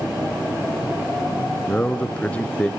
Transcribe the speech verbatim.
Oh, the pretty fish.